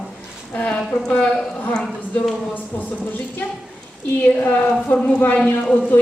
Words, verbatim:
пропаганди здорового способу життя і формування